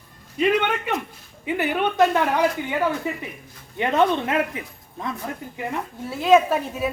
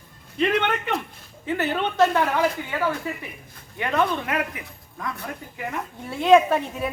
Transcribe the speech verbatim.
இதுவரைக்கும் இந்த இருபத்தைந்தாண்டு காலத்தில் ஏதாவது விஷயத்தை ஏதாவது ஒரு நேரத்தில் நான் மறைத்திருக்கிறேனா? இல்லையே அத்தான். இது